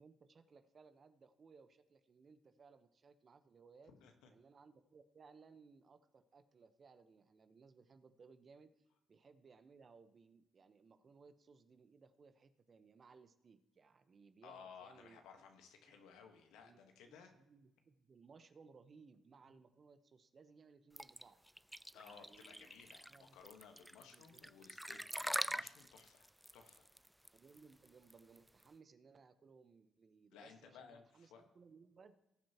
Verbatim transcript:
انت شكلك فعلا قد اخويا، وشكلك ان انت فعلا متشارك معاه في الهوايات، لان انا عندي اخويا فعلا اكتر اكله فعلا احنا بالنسبه بنحب الطيب الجامد بيحب يعملها، وبي يعني المكرونه وايت صوص دي من ايد اخويا في حته تانيه مع الستيك، يعني بيعرف اه انا يعمل. بحب اعرف اعمل ستيك حلو قوي، لا ده انا كده. المشروم رهيب مع المكرونه وايت صوص، لازم يعمل الاثنين جنب بعض. اه بتبقى جميله، مكرونه بالمشروم وستيك بالمشروم، تحفه تحفه. ببقى ببقى متحمس ان انا اكلهم من ايده، لا بس انت عشان كده بقى متحمس في ان انا وقت، اكلهم من ايده بس